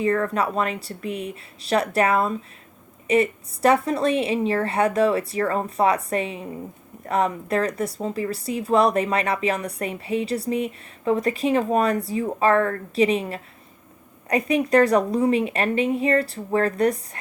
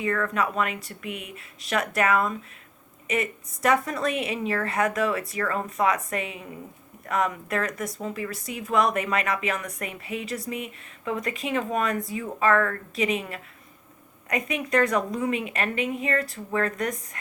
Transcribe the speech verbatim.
fear of not wanting to be shut down. It's definitely in your head, though. It's your own thoughts saying, um, there, this won't be received well. They might not be on the same page as me. But with the King of Wands, you are getting, I think there's a looming ending here to where this